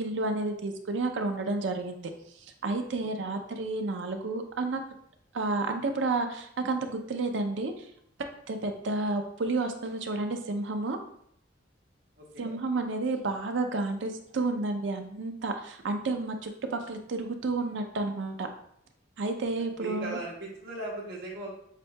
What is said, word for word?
ఇల్లు అనేది తీసుకొని అక్కడ ఉండడం జరిగింది. అయితే రాత్రి నాలుగు ఆహ్, నాకు ఆహ్, అంటే ఇప్పుడు ఆహ్, నాకంత గుర్తులేదండి. పెద్ద పెద్ద పులి వస్తుంది చూడండి సింహము. ఓకే. సింహం అనేది బాగా గాండ్రిస్తూ ఉందండి అంతా. అంటే మా చుట్టుపక్కల తిరుగుతూ ఉన్నట్టనమాట. అయితే ఇప్పుడు మీకలా అనిపించిందా? లేపోతే నిజంగా ఒక